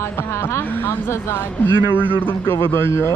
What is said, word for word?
Hamza zalim. Yine uydurdum kafadan ya.